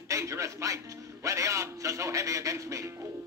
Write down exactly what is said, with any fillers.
dangerous fight where the odds are so heavy against me.